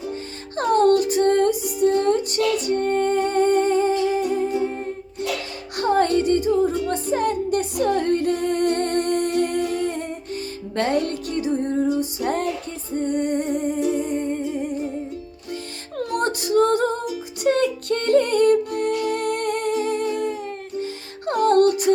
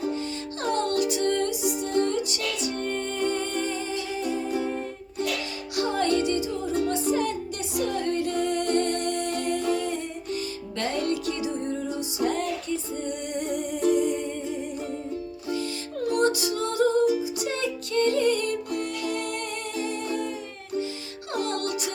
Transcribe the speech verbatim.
altı üstü çiçek. Haydi durma sen de söyle, belki duyururuz herkese. Mutluluk tek kelime,